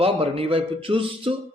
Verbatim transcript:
మరణి వైపు చూస్తూ